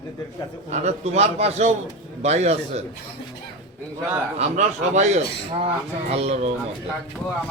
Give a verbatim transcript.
আরে তোমার পাশেও ভাই আছে, আমরা সবাই আছি আল্লাহর রহমতে।